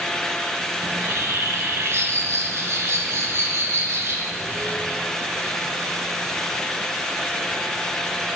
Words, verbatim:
(no speech)